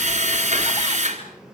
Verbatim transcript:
(no speech)